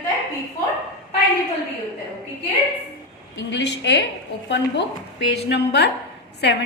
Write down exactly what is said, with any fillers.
P for pineapple भी होता है. Okay kids? English A, open book, page number seven.